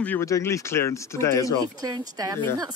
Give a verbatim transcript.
You were doing leaf clearance today as well. We're doing leaf clearing today. I mean, yeah. that's